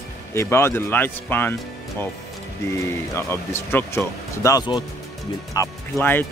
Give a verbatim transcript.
about the lifespan of the uh, of the structure. So that's what will apply